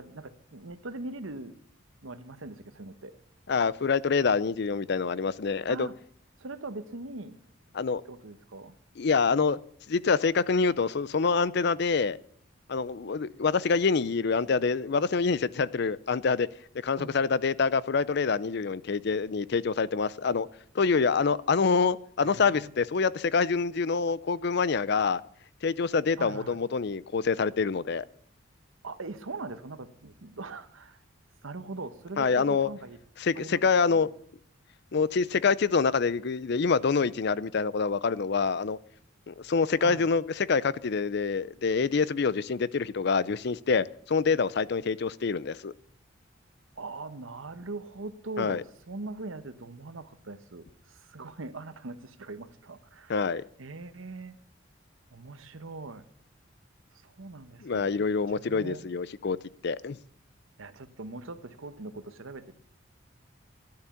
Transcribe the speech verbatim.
なんかネットで見れるのありませんでしたっけ、そういうのって。ああ、フライトレーダーにじゅうよんみたいなのありますね。えっと、それとは別にあのってことですか？いや、あの実は正確に言うと そ, そのアンテナであの私が家にいるアンテナで私の家に設置されているアンテナ で, で観測されたデータがフライトレーダーにじゅうよんに 提, に提供されてます。あのというよりあのあのあのサービスってそうやって世界中の航空マニアが提供したデータをもともとに構成されているので。あ、え、そうなんですか。なんかなるほど。それはい、あの世界あのの世界地図の中で今どの位置にあるみたいなことが分かるのは、あのその世界中の世界各地で で, で エーディーエスビー を受信できる人が受信してそのデータをサイトに提供しているんです。ああ、なるほど、はい、そんなふうになってると思わなかったです。すごい新たな知識が得ました。はい。えー、面白い。そうなんですね。まあいろいろ面白いですよ、飛行機って。いや、ちょっともうちょっと飛行機のこと調べて